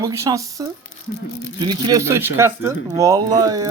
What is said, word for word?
Bugün şanslı. Dün iki lira çıkarttın. Vallahi ya.